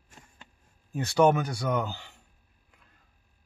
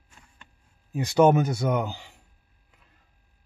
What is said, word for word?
The installment is a